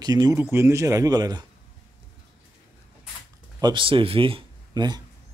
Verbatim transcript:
aqui em Urucuí, Minas Gerais, viu, galera? Olha pra você ver, né?